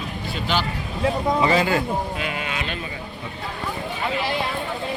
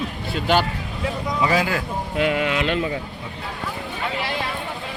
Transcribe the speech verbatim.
ಸಿದ್ಧಾರ್ಥ್ ಮಗ ಏನ್ರಿ ನನ್ನ ಮಗ.